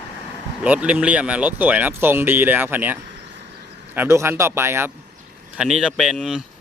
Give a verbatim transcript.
รถเลี่ยมๆนะรถสวยนะครับทรงดีเลยครับคันนี้ดูคันต่อไปครับคันนี้จะเป็น